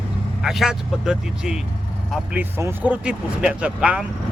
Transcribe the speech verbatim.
अशाच पद्धतीची आपली संस्कृती पुसण्याचं काम